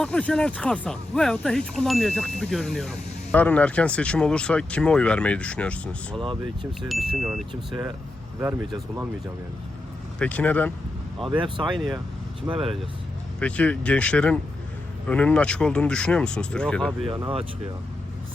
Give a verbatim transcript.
Farklı şeyler çıkarsa veyahut da hiç kullanmayacak gibi görünüyorum. Yarın erken seçim olursa kime oy vermeyi düşünüyorsunuz? Vallahi abi kimseye düşünmüyorum. Yani kimseye vermeyeceğiz, kullanmayacağım yani. Peki neden? Abi hepsi aynı ya. Kime vereceğiz? Peki gençlerin önünün açık olduğunu düşünüyor musunuz Türkiye'de? Yok abi ya, ne açık ya.